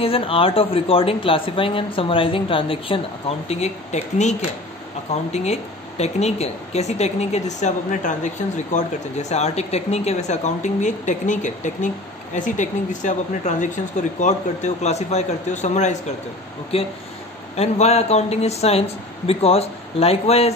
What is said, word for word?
Is an art of recording, classifying and summarising transaction. Accounting एक technique है, accounting एक technique है। कैसी टेक्निक है? जिससे आप अपने ट्रांजेक्शन्स रिकॉर्ड करते हैं। जैसे आर्ट एक टेक्निक है, वैसे अकाउंटिंग भी एक टेक्निक है। टेक्निक ऐसी टेक्निक जिससे आप अपने ट्रांजेक्शन्स को रिकॉर्ड करते हो, क्लासीफाई करते हो, समराइज करते हो। Okay, and why accounting is science? Because likewise